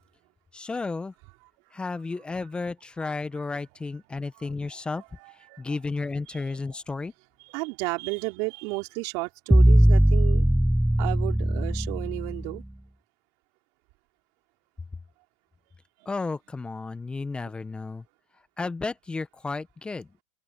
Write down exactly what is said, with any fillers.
So, have you ever tried writing anything yourself, given your interest in story? I've dabbled a bit, mostly short stories, nothing I would uh, show anyone though. Oh, come on, you never know. I bet you're quite good.